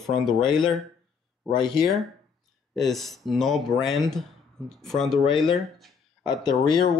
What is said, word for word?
front derailleur right here is no brand front derailleur. At the rear